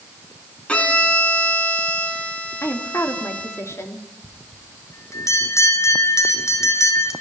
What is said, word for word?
I am proud of my position.